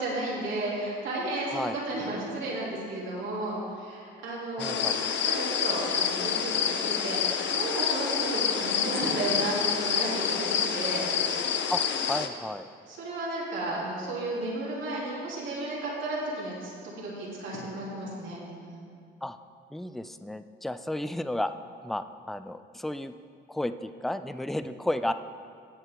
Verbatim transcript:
じゃないんで、大変そのはい。方には失礼なんですけれども、あの、はいはい。ちょっと、あの、いつも聞いてて、「今日はどういう風に話すんだよな」って考えてる時があって。あ、はいはい。それはなんか、あの、そういう眠る前に、もし眠れなかったら時には、つ時々使わしてもらってますね。うん。あ、いいですね。じゃあ、そういうのが、ま、あの、そういう声っていうか、眠れる声が